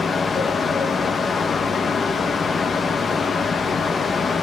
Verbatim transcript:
(no speech)